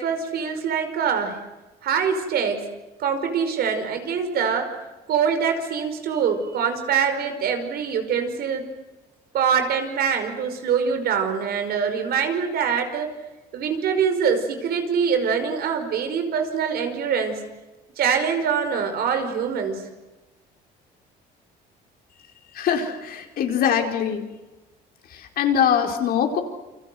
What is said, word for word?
First feels like a high-stakes competition against the cold that seems to conspire with every utensil, pot and pan to slow you down and uh, remind you that uh, winter is uh, secretly running a very personal endurance challenge on uh, all humans. Exactly. And the snow